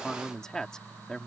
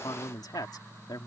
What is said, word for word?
upon women's hats, their